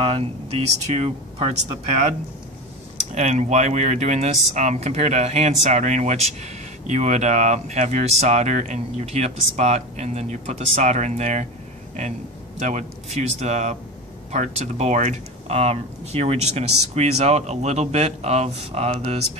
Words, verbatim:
on these two parts of the pad, and why we are doing this um, compared to hand soldering, which you would uh, have your solder and you'd heat up the spot and then you put the solder in there and that would fuse the part to the board. Um, here we're just going to squeeze out a little bit of uh, this